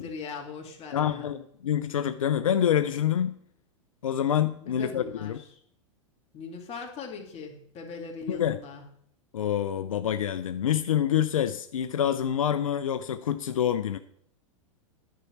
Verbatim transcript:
ya, boş ver. Yani dünkü çocuk değil mi? Ben de öyle düşündüm. O zaman Nilüfer Bebeler. diyorum. Nilüfer tabii ki bebelerin Değil mi? yanında. Oo, baba geldi. Müslüm Gürses, itirazın var mı yoksa Kutsi doğum günü?